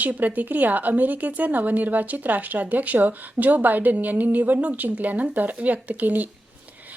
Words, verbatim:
अशी प्रतिक्रिया अमेरिकेचे नवनिर्वाचित राष्ट्राध्यक्ष जो बायडेन यांनी निवडणूक जिंकल्यानंतर व्यक्त केली.